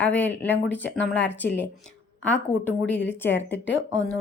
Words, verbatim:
അവയെല്ലാം കൂടി നമ്മൾ അരച്ചില്ലേ ആ കൂട്ടും കൂടി ഇതിൽ ചേർത്തിട്ട് ഒന്ന്